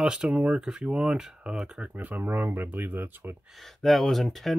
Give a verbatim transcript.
custom work if you want. Uh, correct me if I'm wrong, but I believe that's what that was intended.